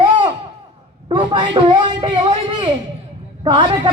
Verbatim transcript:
Two point ఓ అంటే ఎవరిది? కార్యకర్త